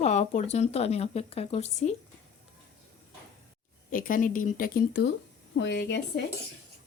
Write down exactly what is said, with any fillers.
পাওয়া পর্যন্ত আমি অপেক্ষা করছি। এখানে ডিমটা কিন্তু হয়ে গেছে।